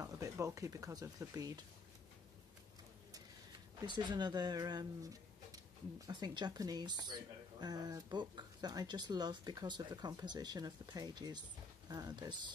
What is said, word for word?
a bit bulky because of the bead. This is another, um, I think, Japanese uh, book that I just love because of the composition of the pages. Uh, there's